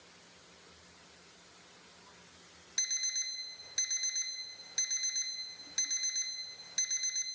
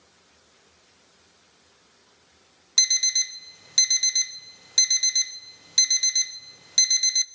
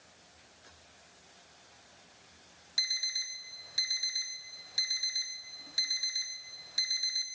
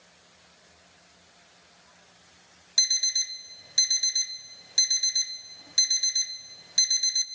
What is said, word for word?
(no speech)